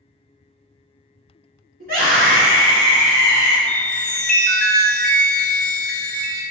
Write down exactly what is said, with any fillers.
(no speech)